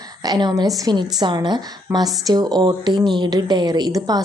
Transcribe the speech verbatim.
Anomalous ഫിനിറ്റ്സ് ആണ്. Must, ഓട്ട്, need, diary ഇത്